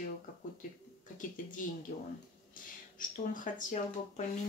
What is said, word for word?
какие-то деньги он, что он хотел бы поменять.